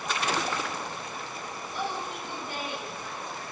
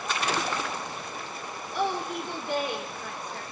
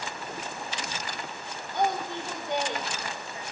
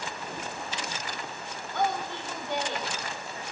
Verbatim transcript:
Oh, evil day.